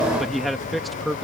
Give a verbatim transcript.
but he had a fixed purpose.